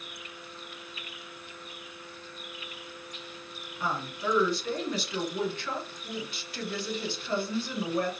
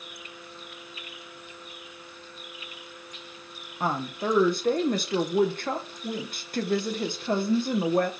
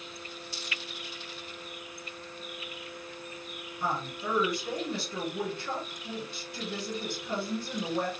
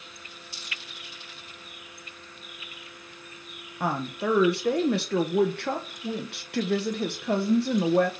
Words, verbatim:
On Thursday, Mister Woodchuck went to visit his cousins in the West